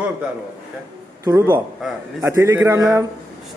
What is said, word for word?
Javob darvoza. Turib bor. Ha, Telegramda ham